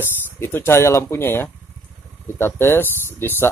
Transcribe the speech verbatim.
Itu cahaya lampunya ya. Kita tes di saat